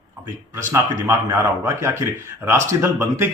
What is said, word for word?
अब एक प्रश्न आपके दिमाग में आ रहा होगा कि आखिर राष्ट्रीय दल बनते